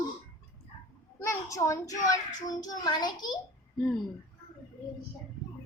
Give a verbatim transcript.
Ma'am চঞ্চু আর চুনচুর মানে কি? হুম